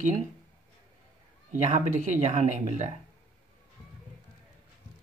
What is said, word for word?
लेकिन यहाँ पे देखिए यहाँ नहीं मिल रहा है।